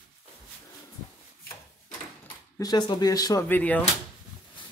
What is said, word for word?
It's just gonna be a short video.